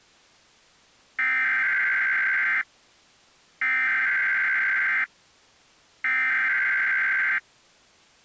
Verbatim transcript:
(no speech)